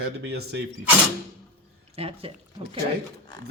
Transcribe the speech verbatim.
Had to be a safety feature. That's it. Okay. Okay.